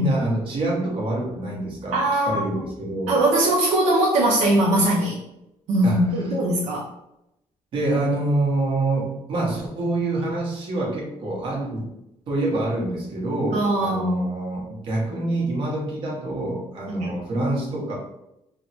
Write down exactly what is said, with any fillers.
な、あの、治安とか悪くないんですかって聞かれるんですけど、あ、私も聞こうと思ってました、今まさに。うん。ど、どうですか？で、あのーまあ、そういう話は結構あるといえばあるんですけど、ああのー逆に今時だと、あのーフランスとか